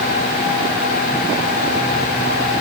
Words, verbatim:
(no speech)